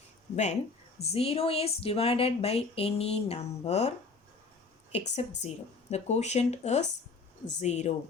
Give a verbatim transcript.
when zero is divided by any number except zero. The quotient is zero.